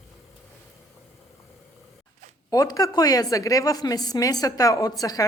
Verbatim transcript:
Откако ја загревавме смесата од сахарчињата